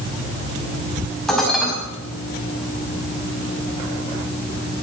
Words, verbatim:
(no speech)